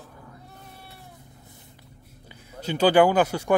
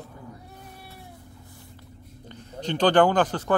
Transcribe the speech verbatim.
Și întotdeauna să scoate